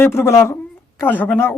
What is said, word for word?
এই প্রবেলার কাজ হবে না।